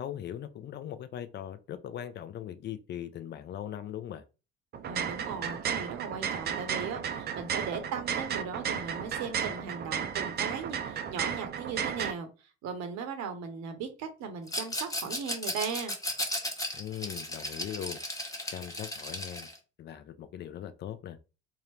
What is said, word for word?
Thấu hiểu nó cũng đóng một cái vai trò rất là quan trọng trong việc duy trì tình bạn lâu năm, đúng hông bạn? Đúng rồi, cái này rất là quan trọng tại vì á, mình phải để tâm tới người đó thì mình mới xem từng hành động, từng cái nha nhỏ nhặt nó như thế nào, rồi mình mới bắt đầu mình, à, biết cách là mình chăm sóc hỏi han người ta. Ừm, đồng ý luôn. Chăm sóc hỏi han là một cái điều rất là tốt nè.